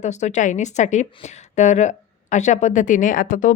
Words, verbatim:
असतो चायनीजसाठी. तर अशा पद्धतीने आता तो